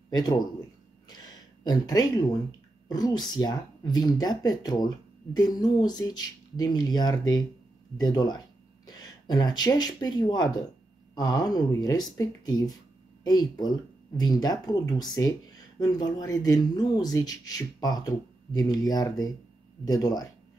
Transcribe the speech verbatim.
petrolului. În trei luni, Rusia vindea petrol de nouăzeci de miliarde de dolari. În aceeași perioadă a anului respectiv, Apple vindea produse în valoare de nouăzeci și patru de miliarde de dolari.